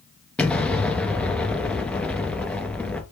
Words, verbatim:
(no speech)